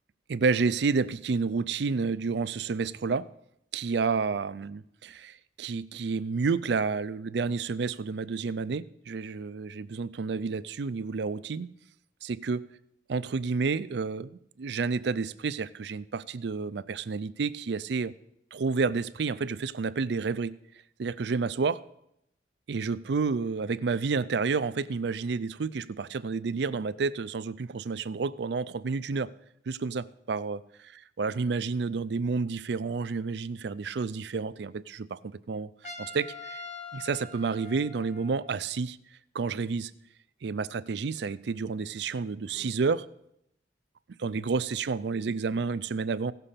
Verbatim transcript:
Et bah, j'ai essayé d'appliquer une routine, heu, durant ce semestre-là qui a, mmh, qui qui est mieux que la le le dernier semestre de ma deuxième année. Je je j'ai besoin de ton avis là-dessus au niveau de la routine. C'est que, entre guillemets, heu, j'ai un état d'esprit, c'est-à-dire que j'ai une partie de ma personnalité qui est assez, heu, trop ouvert d'esprit. En fait, je fais ce qu'on appelle des rêveries. C'est-à-dire que je vais m'asseoir et je peux, heu, avec ma vie intérieure, en fait, m'imaginer des trucs et je peux partir dans des délires dans ma tête, heu, sans aucune consommation de drogue pendant trente minutes, une heure, juste comme ça, par, heu, voilà, je m'imagine dans des mondes différents, je m'imagine faire des choses différentes et en fait, je pars complètement en steak et ça, ça peut m'arriver dans les moments assis, quand je révise et ma stratégie, ça a été durant des sessions de de six heures, dans des grosses sessions avant les examens, une semaine avant